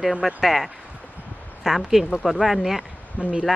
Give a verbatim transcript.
เดิมมาแต่สามกิ่งปรากฏว่าอันเนี้ยมันมี